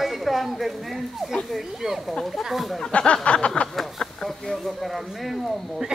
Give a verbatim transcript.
傷んで麺つけて火を押し込んだりとか、先ほどから麺を持って